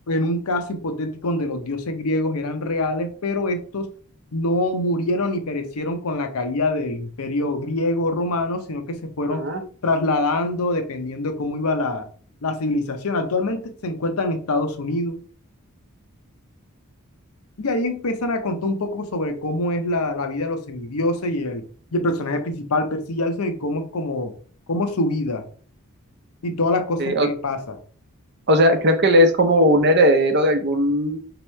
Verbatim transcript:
en un caso hipotético donde los dioses griegos eran reales, pero estos no murieron ni perecieron con la caída del imperio griego romano, sino que se fueron Ajá. trasladando dependiendo de cómo iba la, la civilización. Actualmente se encuentran en Estados Unidos. Y ahí empiezan a contar un poco sobre cómo es la, la vida de los semidioses y el, y el personaje principal, Percy Jackson, y cómo es como, cómo es su vida y todas las cosas sí, que o, pasan. O sea, creo que él es como un heredero de algún